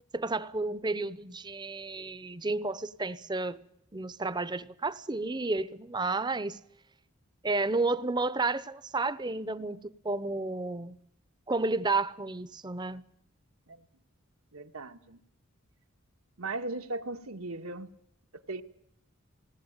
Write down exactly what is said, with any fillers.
você passar por um período de, de inconsistência nos trabalhos de advocacia e tudo mais. É, no outro, numa outra área, você não sabe ainda muito como, como lidar com isso, né? É, verdade. Mas a gente vai conseguir, viu? Eu tenho